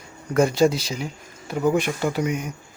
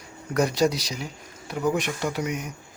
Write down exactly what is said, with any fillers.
घरच्या दिशेने. तर बघू शकता तुम्ही